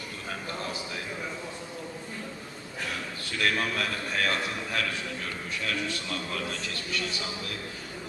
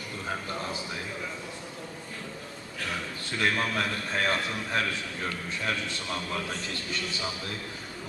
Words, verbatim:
Həm də azdır. Süleyman mənim həyatının hər üzünü görmüş, hər cür sınaqlardan keçmiş insandır.